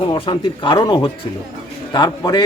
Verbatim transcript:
অশান্তির কারণও হচ্ছিল। তারপরে